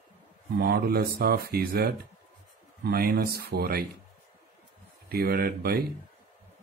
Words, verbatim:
modulus of z minus four i divided by